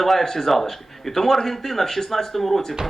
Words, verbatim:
Всі залишки. І тому Аргентина в шістнадцятому році